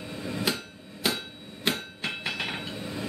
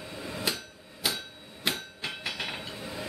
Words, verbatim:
(no speech)